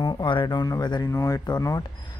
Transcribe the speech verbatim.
or I don't know whether you know it or not.